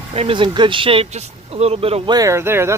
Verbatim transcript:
Frame is in good shape, just a little bit of wear there. That's